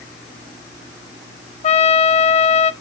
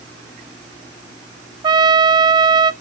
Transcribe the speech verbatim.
(no speech)